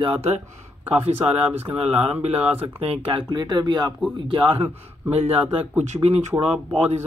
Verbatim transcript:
जाता है। काफ़ी सारे आप इसके अंदर अलार्म भी लगा सकते हैं, कैलकुलेटर भी आपको यार मिल जाता है, कुछ भी नहीं छोड़ा, बहुत ही